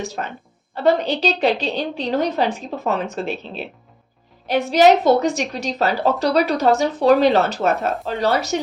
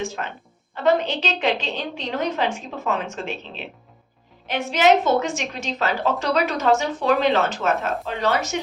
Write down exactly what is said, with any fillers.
Fund. अब हम एक एक करके इन तीनों ही फंड्स की परफॉर्मेंस को देखेंगे। S B I focused equity fund अक्टूबर दो हज़ार चार में लॉन्च हुआ था और लॉन्च से